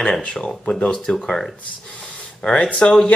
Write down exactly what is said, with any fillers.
financial with those two cards. All right, so yeah.